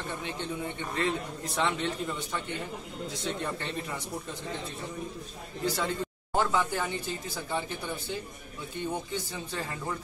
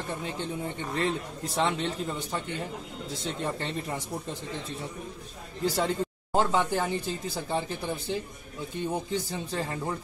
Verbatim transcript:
करने के लिए उन्होंने एक रेल किसान रेल की व्यवस्था की है, जिससे कि आप कहीं भी ट्रांसपोर्ट कर सकते हैं चीज़ों को। ये सारी कुछ और बातें आनी चाहिए थी सरकार की तरफ से, और कि वो किस ढंग से हैंड होल्ड